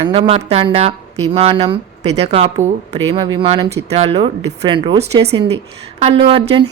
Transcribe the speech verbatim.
రంగమార్తాండ, విమానం, పెదకాపు, ప్రేమ విమానం చిత్రాల్లో డిఫరెంట్ రోల్స్ చేసింది. అల్లు అర్జున్